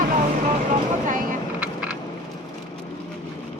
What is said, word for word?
เราเราเราเข้าใจไง